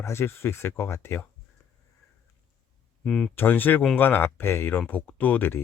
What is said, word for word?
하실 수 있을 것 같아요. 음, 전실 공간 앞에 이런 복도들이